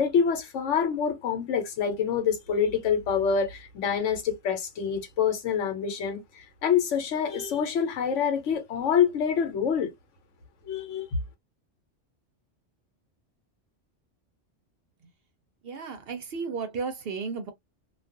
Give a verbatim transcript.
Society was far more complex, like you know, this political power, dynastic prestige, personal ambition, and social social hierarchy all played a role. Yeah, I see what you're saying about.